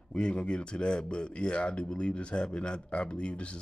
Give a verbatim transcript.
we ain't gonna get into that. But yeah, I do believe this happened. I, I believe this is